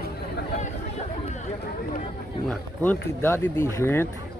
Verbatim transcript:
Uma quantidade de gente.